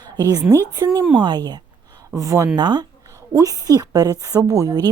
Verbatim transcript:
Різниці немає. Вона усіх перед собою рівняє.